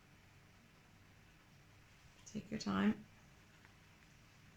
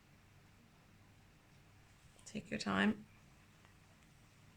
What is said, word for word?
Take your time.